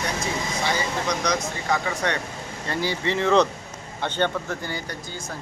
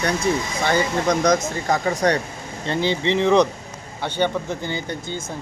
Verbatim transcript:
त्यांची सहाय्यक निबंधक श्री काकडसाहेब यांनी बिनविरोध अशा पद्धतीने त्यांची